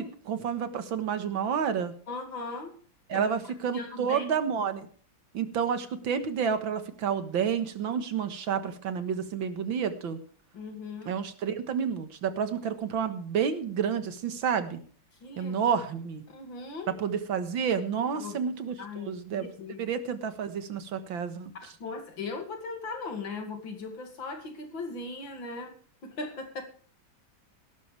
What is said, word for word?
conforme vai passando mais de uma hora, Aham. ela vai ficando Cozinhando bem. toda mole. Então, acho que o tempo ideal para ela ficar o dente, não desmanchar, para ficar na mesa assim bem bonito, é Uhum. uns trinta minutos. Da próxima, eu quero comprar uma bem grande, assim, sabe? Que legal. Enorme, para Uhum. poder fazer. Nossa, é Nossa. muito Ai, gostoso, que Débora. Você delícia. deveria tentar fazer isso na sua casa. Poxa, eu não vou tentar não, né? Eu vou pedir o pessoal aqui que cozinha, né?